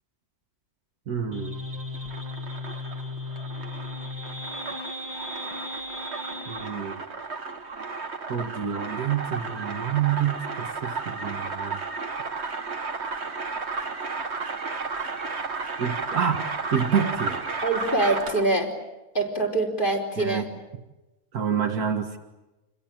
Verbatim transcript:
Ừm. Eee, oddio, denti non denti specificamente. Il ah, il pettine! È il pettine, è proprio il pettine. Eh, stavo immaginando sì.